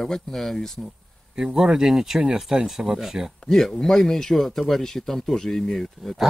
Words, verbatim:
давать на весну. И в городе ничего не останется вообще. Да. Не, в Майно еще товарищи там тоже имеют. Это